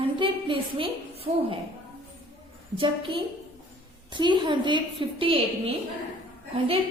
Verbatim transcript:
hundred place में four है, जबकि थ्री हंड्रेड फिफ्टी एट में हंड्रेड